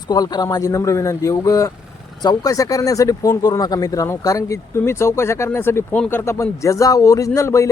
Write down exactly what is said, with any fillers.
Call करा, माझी नम्र विनंती आहे. उगं चौकशा करण्यासाठी फोन करू नका मित्रांनो, कारण की तुम्ही चौकशा करण्यासाठी फोन करता पण ज्याचा ओरिजिनल बैल